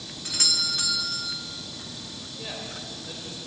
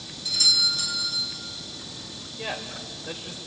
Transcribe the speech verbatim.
Yeah, that's just